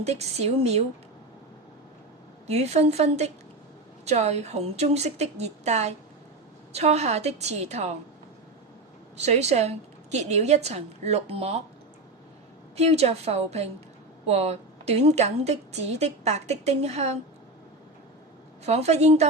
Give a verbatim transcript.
的小廟，雨紛紛的在紅棕色的熱帶，初夏的池塘，水上結了一層綠膜，飄着浮萍和短梗的紫的白的丁香，仿佛應當